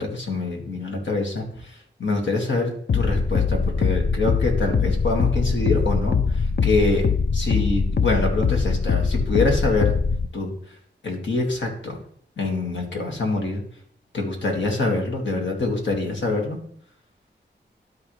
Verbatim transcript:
que se me vino a la cabeza. Me gustaría saber tu respuesta porque creo que tal vez podamos coincidir o no, que si, bueno, la pregunta es esta, si pudieras saber tú el día exacto en el que vas a morir, ¿te gustaría saberlo? ¿De verdad te gustaría saberlo?